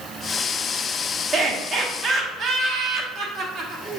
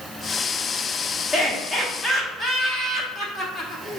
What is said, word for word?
(no speech)